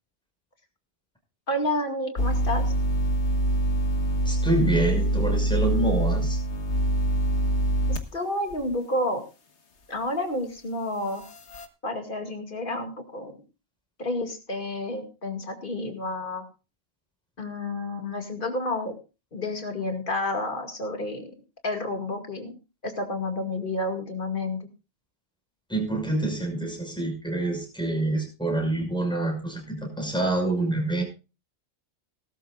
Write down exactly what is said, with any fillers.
Hola Dani, ¿cómo estás? Estoy bien, ¿tú Maricielo, cómo vas? Estoy un poco, ahora mismo, para ser sincera, un poco triste, pensativa. Mm, me siento como desorientada sobre el rumbo que está tomando mi vida últimamente. ¿Y por qué te sientes así? ¿Crees que es por alguna cosa que te ha pasado, un bebé?